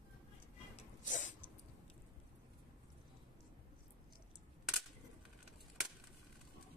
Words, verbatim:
(no speech)